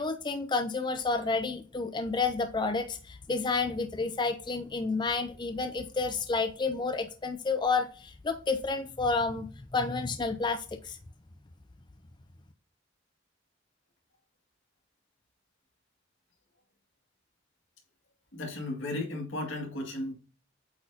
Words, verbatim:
You think consumers are ready to embrace the products designed with recycling in mind, even if they're slightly more expensive or look different from conventional plastics? That's a very important question